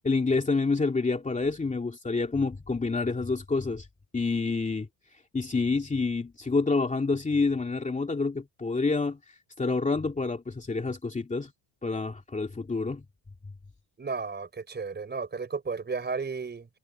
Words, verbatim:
el inglés también me serviría para eso y me gustaría como que combinar esas dos cosas. Y, y sí, si sigo trabajando así de manera remota, creo que podría estar ahorrando para pues hacer esas cositas para, para el futuro. No, qué chévere, no, qué rico poder viajar y